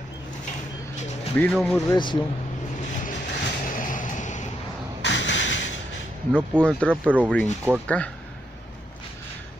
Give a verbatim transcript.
Vino muy recio. No pudo entrar, pero brincó acá.